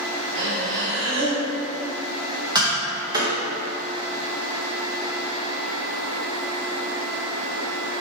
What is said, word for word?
(no speech)